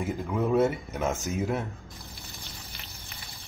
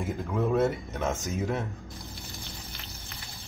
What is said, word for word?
Get the grill ready, and I'll see you then.